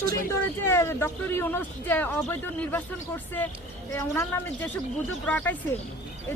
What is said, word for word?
এতদিন ধরে যে ডক্টর ইউনূস যে অবৈধ নির্বাচন করছে, ওনার নামে যেসব গুজব রটাইছে,